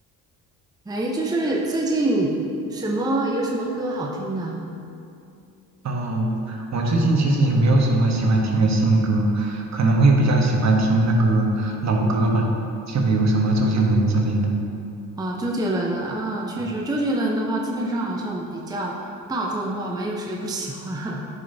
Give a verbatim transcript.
哎，就是最近什么有什么歌好听啊？哦，我最近其实也没有什么喜欢听的新歌，可能会比较喜欢听那个老歌吧，就比如什么周杰伦之类的。啊，周杰伦的啊，确实，周杰伦的话，基本上好像比较大众化，没有谁不喜欢。